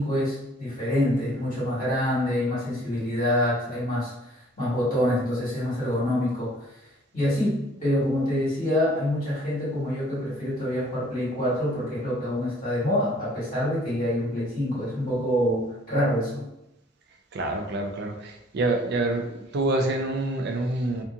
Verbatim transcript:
es diferente, es mucho más grande, hay más sensibilidad, hay más, más botones, entonces es más ergonómico. Y así, pero como te decía, hay mucha gente como yo que prefiere todavía jugar Play cuatro porque es lo que aún está de moda, a pesar de que ya hay un Play cinco. Es un poco raro eso. Claro, claro, claro. Y a, y a ver, tú así en un, en un